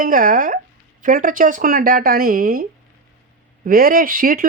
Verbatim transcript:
విధంగా ఫిల్టర్ చేసుకున్న డేటాని వేరే షీట్లో